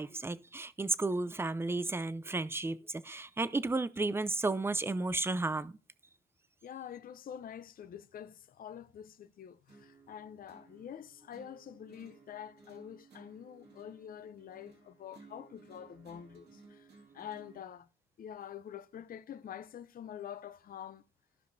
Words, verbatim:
like in school, families, and friendships, and it will prevent so much emotional harm. Yeah, it was so nice to discuss all of this with you. And uh, yes, I also believe that I wish I knew earlier in life about how to draw the boundaries. And uh, yeah, I would have protected myself from a lot of harm.